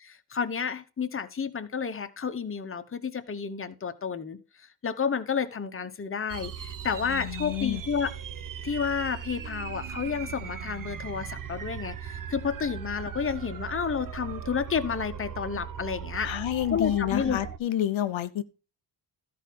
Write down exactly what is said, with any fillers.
คราวเนี้ยมิจฉาชีพมันก็เลย hack เข้าอีเมลเราเพื่อที่จะไปยืนยันตัวตน แล้วก็มันก็เลยทำการซื้อได้ แต่ว่าโชคดีที่ว่า ที่ว่า PayPal อะเขายังส่งมาทางเบอร์โทรศัพท์เราด้วยไง คือพอตื่นมาเราก็ยังเห็นว่า อ้าว เราทำธุรกรรมอะไรไปตอนหลับ อะไรอย่างเงี้ย อา ยังดก็เลยีทำในะคห้รู้ ะที่ลิงก์เอาไว้ อ